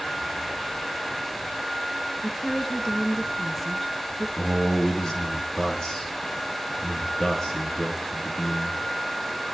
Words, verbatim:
The carriage will down the passage. It- Oh, it is not thus. Not thus is brought to beginning.